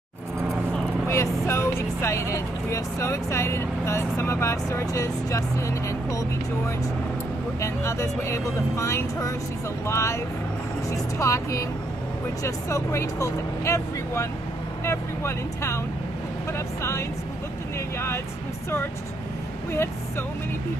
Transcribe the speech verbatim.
We are so excited. We are so excited. Uh, some of our searchers, Justin and Colby George, and others were able to find her. She's alive. She's talking. We're just so grateful to everyone, everyone in town who put up signs, who looked in their yards, who searched. We had so many people.